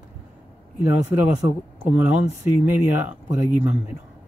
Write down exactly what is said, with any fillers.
y la basura pasó como a las once y media por aquí más o menos.